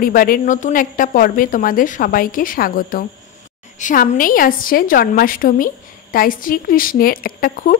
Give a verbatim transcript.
পরিবারের নতুন একটা পর্বে তোমাদের সবাইকে স্বাগত। সামনেই আসছে জন্মাষ্টমী, তাই শ্রীকৃষ্ণের একটা খুব